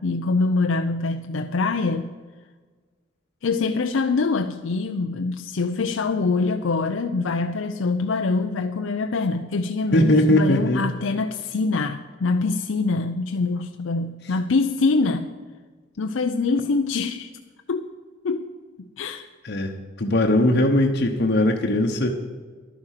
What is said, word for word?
e como eu morava perto da praia, eu sempre achava, não, aqui, se eu fechar o olho agora, vai aparecer um tubarão e vai comer minha perna. Eu tinha medo de tubarão até na piscina. Na piscina. Eu tinha medo de tubarão. Na piscina. Não faz nem sentido. É, tubarão realmente, quando eu era criança.